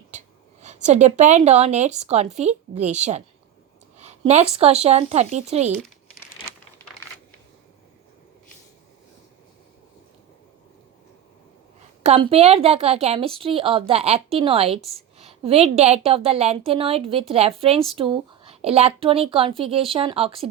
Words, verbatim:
So depend on its configuration. Next question thirty-three. Compare the chemistry of the actinoids with that of the lanthanoid with reference to electronic configuration, oxidation